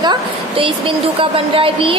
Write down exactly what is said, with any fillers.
तो इस बिंदु का बन रहा है बी